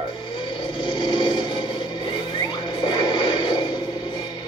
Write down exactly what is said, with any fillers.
(no speech)